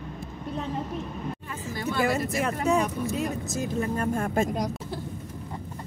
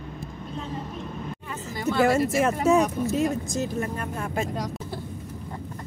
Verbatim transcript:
Tiga benci hati, kendi benci dalam ngam apa?